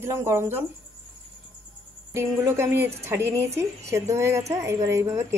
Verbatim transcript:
দিলাম গরম জল। ডিমগুলোকে আমি ছাড়িয়ে নিয়েছি, সেদ্ধ হয়ে গেছে। এবারে এইভাবে